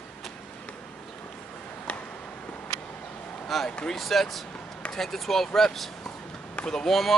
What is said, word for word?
Alright, three sets, ten to twelve reps for the warm-up.